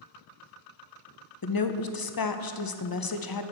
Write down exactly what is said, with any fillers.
The note was dispatched as the message had